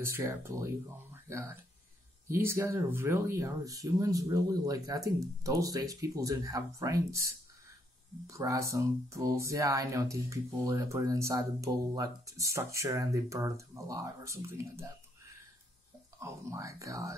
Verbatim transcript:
This trap, believe. Oh my god. These guys are really, are humans really? Like, I think those days people didn't have brains. Brazen bulls. Yeah, I know these people uh, put it inside the bull like structure and they burned them alive or something like that. Oh my god.